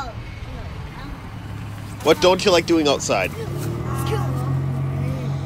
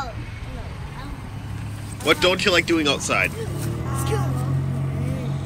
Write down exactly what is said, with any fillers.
What don't you like doing outside?